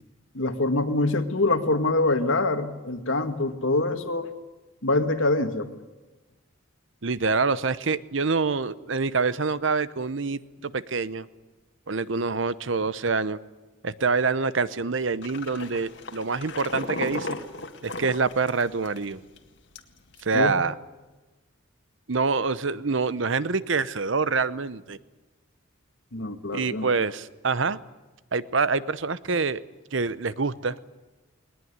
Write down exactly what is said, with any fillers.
La forma, como dices tú, la forma de bailar, el canto, todo eso va en decadencia, pues. Literal, o sea, es que yo no, en mi cabeza no cabe que un niñito pequeño, ponle que unos ocho o doce años, esté bailando una canción de Yailin donde lo más importante que dice es que es la perra de tu marido. O sea, no, o sea, no, no es enriquecedor realmente. No, claro, y no. Pues, ajá, hay, pa- hay personas que, que les gusta